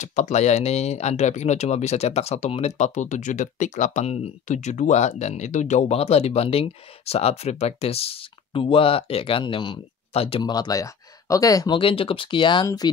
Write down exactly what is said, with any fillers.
cepat lah ya. Ini Andre Pagno cuma bisa cetak satu menit empat puluh tujuh detik delapan tujuh dua, dan itu jauh banget lah dibanding saat free practice dua ya kan, yang tajam banget lah ya. Oke, mungkin cukup sekian video